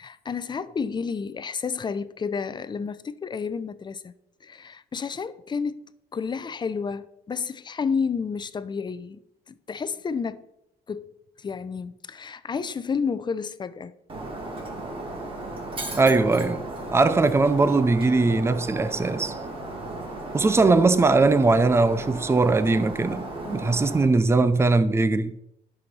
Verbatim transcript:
أنا ساعات بيجيلي إحساس غريب كده لما أفتكر أيام المدرسة، مش عشان كانت كلها حلوة، بس في حنين مش طبيعي. ت- تحس إنك كنت يعني عايش في فيلم وخلص فجأة. ايوه ايوه، عارف انا كمان برضو بيجيلي نفس الاحساس، خصوصا لما اسمع اغاني معينه او اشوف صور قديمه كده، بتحسسني ان الزمن فعلا بيجري.